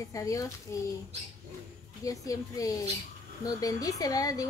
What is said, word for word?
Gracias a Dios, eh, Dios siempre nos bendice, ¿verdad? De